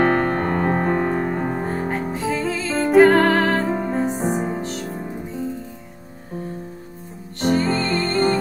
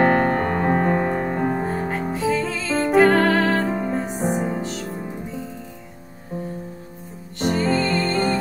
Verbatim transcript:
And he got a message from me, from Jesus.